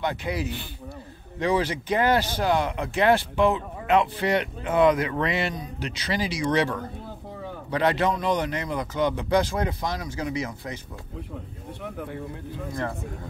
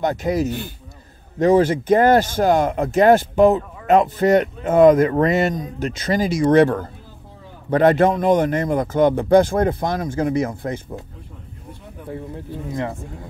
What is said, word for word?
by Katie, there was a gas uh, a gas boat outfit uh, that ran the Trinity River, but I don't know the name of the club. The best way to find them is going to be on Facebook. Which one? This one? The... Yeah.